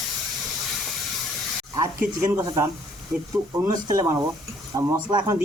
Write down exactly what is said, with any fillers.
আজকে চিকেন কষাটা একটু অন্য স্টাইলে বানাবো, মশলা এখন